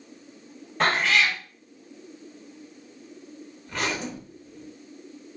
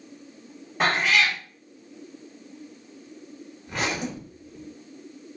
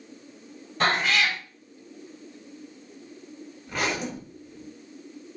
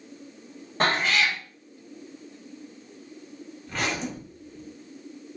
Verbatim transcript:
(no speech)